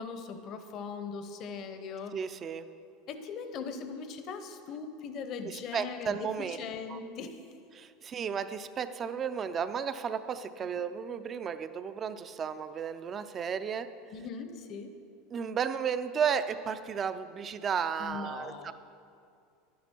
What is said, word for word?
Non so, profondo, serio, Sì, sì. e ti metton queste pubblicità stupide, Ti spezza leggere, il momento. deficienti. Sì, ma ti spezza proprio il momento, a manco a farlo apposta è capitato proprio prima che dopo pranzo stavamo a vedendo una serie Mh-mh, sì. in un bel momento è è partita la pubblicità, sa No.